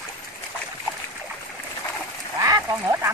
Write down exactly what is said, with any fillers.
Con nửa trăm.